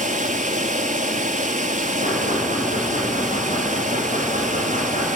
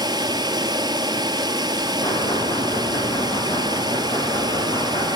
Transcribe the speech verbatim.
(no speech)